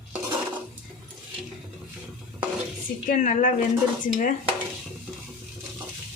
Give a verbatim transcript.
Chicken நல்லா வெந்துருச்சுங்க.